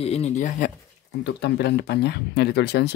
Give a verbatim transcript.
Ini dia ya untuk tampilan depannya. Nah, di tulisan